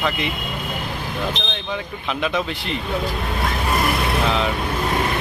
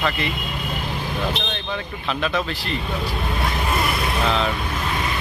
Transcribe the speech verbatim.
থাকেই। তাছাড়া এবার একটু ঠান্ডাটাও বেশি, আর